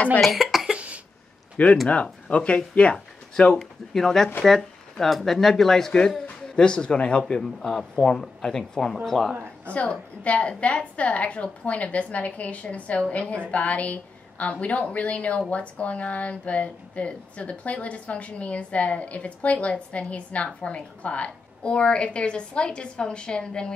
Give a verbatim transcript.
buddy. Good enough. Okay, yeah. So, you know, that that uh, that nebulize good. This is going to help him uh, form, I think, form a clot. Okay. So that that's the actual point of this medication. So in okay. his body, um, we don't really know what's going on, but the so the platelet dysfunction means that if it's platelets, then he's not forming a clot. Or if there's a slight dysfunction, then we